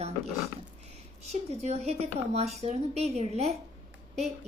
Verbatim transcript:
geçtim. Şimdi diyor hedef amaçlarını belirle ve